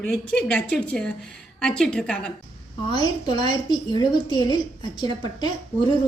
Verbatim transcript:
வச்சு இப்படி அச்சிடுச்சு அச்சிட்ருக்காங்க. ஆயிரத்தி தொள்ளாயிரத்தி எழுபத்தி ஏழில் அச்சிடப்பட்ட ஒரு